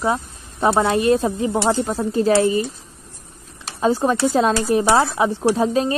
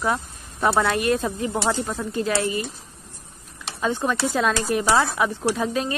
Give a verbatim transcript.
का, तो आप बनाइए, सब्ज़ी बहुत ही पसंद की जाएगी। अब इसको अच्छे से चलाने के बाद अब इसको ढक देंगे।